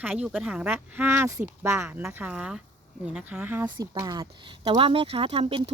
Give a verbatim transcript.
ขายอยู่กระถางละห้าสิบบาทนะคะนี่นะคะห้าสิบบาทแต่ว่าแม่ค้าทำเป็น